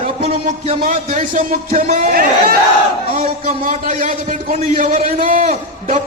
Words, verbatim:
డబ్బులు ముఖ్యమా దేశం ముఖ్యమా? ఆ ఒక మాట యాద పెట్టుకొని ఎవరైనా